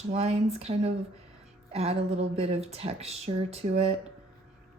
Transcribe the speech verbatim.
lines kind of add a little bit of texture to it.